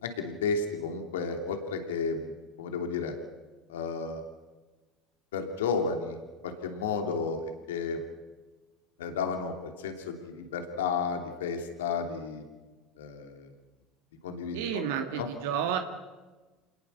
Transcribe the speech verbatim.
Anche i testi comunque, oltre che, come devo dire, uhm, per giovani in qualche modo e che, ehm, davano quel senso di libertà, di festa, di ehm, di Sì, ma condivisione, anche di no? gio